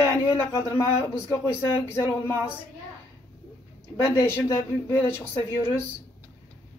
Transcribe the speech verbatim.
Yani öyle kaldırma, buzluğa koysa güzel olmaz. Ben de eşim de böyle çok seviyoruz.